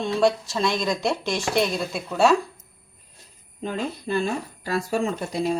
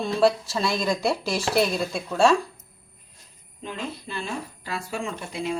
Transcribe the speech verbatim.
ತುಂಬ ಚೆನ್ನಾಗಿರುತ್ತೆ, ಟೇಸ್ಟಿಯಾಗಿರುತ್ತೆ ಕೂಡ. ನೋಡಿ ನಾನು ಟ್ರಾನ್ಸ್ಫರ್ ಮಾಡ್ಕೊತೇನೆ.